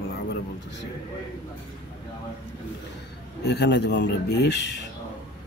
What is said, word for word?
আবার বলতেছি, এখানে দেব আমরা বিশ,